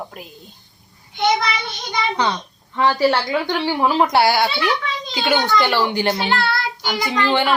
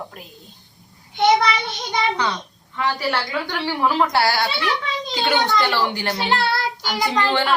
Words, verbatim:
बापरे हा हा ते लागलं तर मी म्हणून म्हटलं आखरी तिकडे उस्त्या लावून दिल्या. मग आमची मी